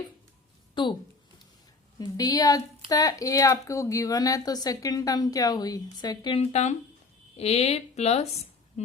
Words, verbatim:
To. D आता है, ए आपको गिवन है, तो सेकंड टर्म क्या हुई, सेकंड टर्म ए प्लस